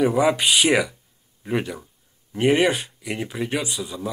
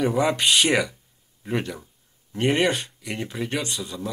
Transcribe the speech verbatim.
Вообще людям не режь, и не придется замазывать.